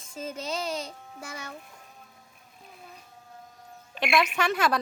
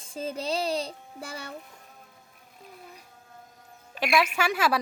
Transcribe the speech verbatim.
রে দাঁড়াও এবার সানহা